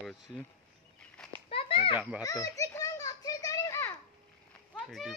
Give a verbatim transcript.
ଅଛି। ଏଇଟା ଆମ୍ବ ହାତ।